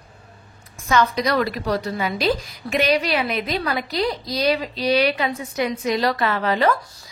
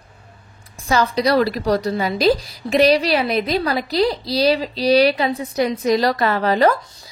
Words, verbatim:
సాఫ్ట్గా ఉడికిపోతుందండి. గ్రేవీ అనేది మనకి ఏ ఏ కన్సిస్టెన్సీలో కావాలో